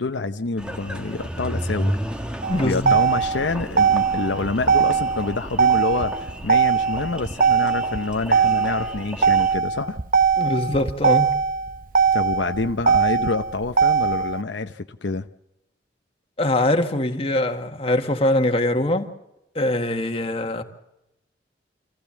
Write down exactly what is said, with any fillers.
دول عايزين يقطعوا يقطعوا الاساور، بز... بيقطعوهم عشان العلماء دول اصلا كانوا بيضحوا بيهم، اللي هو مية مش مهمة بس احنا نعرف ان هو احنا نعرف نعيش يعني وكده، صح؟ بالظبط اه. طب وبعدين بقى هيقدروا يقطعوها فعلا ولا العلماء عرفت وكده؟ عرفوا ي... عرفوا فعلا يغيروها. آه،